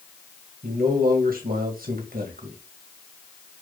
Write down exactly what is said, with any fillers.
He no longer smiled sympathetically.